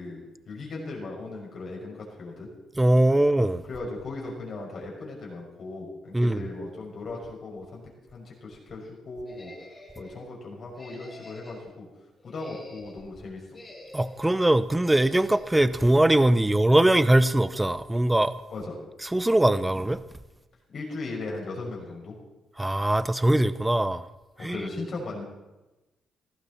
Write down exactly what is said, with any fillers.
그 유기견들만 오는 그런 애견 카페거든. 오. 그래가지고 거기서 그냥 다 예쁜 애들 많고 걔들 음. 뭐 좀 놀아주고 뭐 산책 산책도 시켜주고 뭐 청소 좀 하고 이런 식으로 해가지고 부담 없고 너무 재밌어. 아, 그러면 근데 애견 카페 동아리원이 여러 명이 갈 수는 없잖아. 뭔가 맞아. 소수로 가는 거야, 그러면? 일주일에 한 여섯 명 정도? 아, 딱 정해져 있구나. 그래서 신청 받는